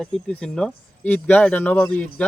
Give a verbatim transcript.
কীর্তিচিহ্ন ঈদগাহ, এটা নবাবী ঈদগাহ।